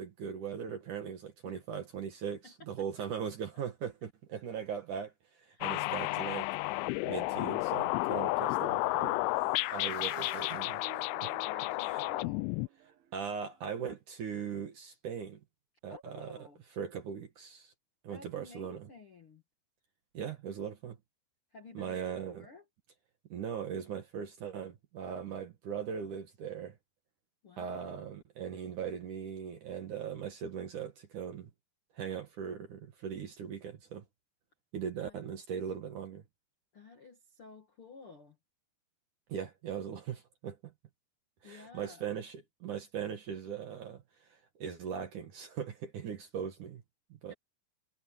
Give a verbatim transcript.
the good weather. Apparently it was like twenty-five, twenty-six the whole time I was gone. And then I got back and it's back to like mid-teens, so I'm kind of pissed off. Uh, I went to Spain uh, Oh, for a couple weeks. I went to that's Barcelona. amazing. Yeah, it was a lot of fun. Have you been My there uh, before? no, it was my first time. Uh, my brother lives there, Wow. um, and he invited me and uh, my siblings out to come hang out for for the Easter weekend. So we did that That and then stayed a little bit longer. that is so cool. Yeah, yeah, it was a lot of fun. My Yeah. Spanish, my Spanish is uh is lacking, so it exposed me. But